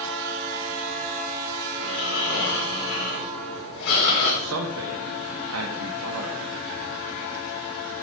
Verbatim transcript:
Something had to be taught.